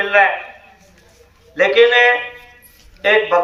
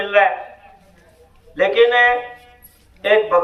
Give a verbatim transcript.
मिल रहा है, लेकिन एक